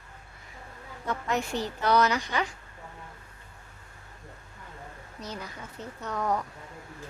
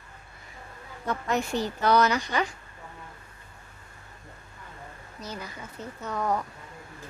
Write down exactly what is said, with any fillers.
ต่อไปสีต่อนะคะนี่นะคะสีต่อ